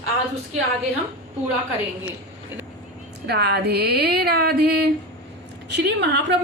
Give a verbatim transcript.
आज उसके आगे हम पूरा करेंगे। राधे राधे। श्री महाप्रभु